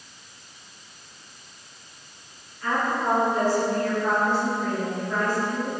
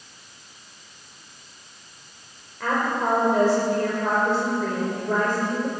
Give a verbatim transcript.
Add the followed notes from Peter Parker's Imprisonment: Rising to the